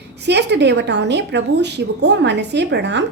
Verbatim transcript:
शेष देवताओं ने प्रभु शिव को मन से प्रणाम